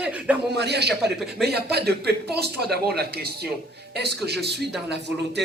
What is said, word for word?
Dans mon mariage, il n'y a pas de paix. Mais il n'y a pas de paix. Pose-toi d'abord la question. Est-ce que je suis dans la volonté